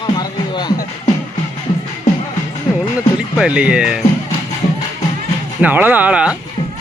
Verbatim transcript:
ஒன்றும் துளிப்பா இல்லையே. என்ன அவ்வளோதான் ஆளா?